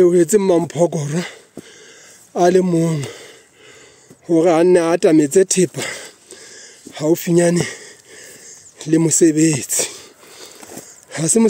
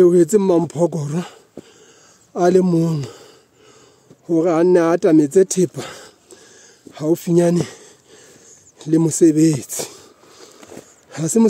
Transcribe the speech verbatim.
It's a Mampogoro. Alemon. Horana atametse thepa. Haufinyane le mosebetsi. Ha se